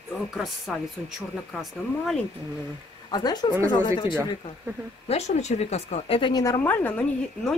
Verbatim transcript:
Он красавец, он черно-красный, он маленький. Mm-hmm. А знаешь, что он, он сказал на этого тебя. червяка? Знаешь, что на червяка сказал? Это ненормально, но не, но